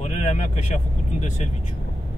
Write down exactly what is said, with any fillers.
Părerea mea că și-a făcut un de serviciu.